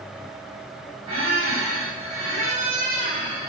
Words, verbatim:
(no speech)